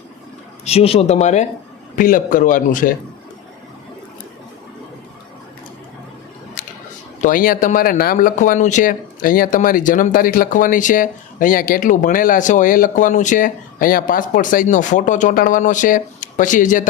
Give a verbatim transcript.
શું શું તમારે ફિલઅપ કરવાનું છે. તો અહીંયા તમારે નામ લખવાનું છે, અહીંયા તમારી જન્મ તારીખ લખવાની છે, અહીંયા કેટલું ભણેલા છો એ લખવાનું છે, અહીંયા પાસપોર્ટ સાઇઝનો ફોટો ચોંટાડવાનો છે, પછી જે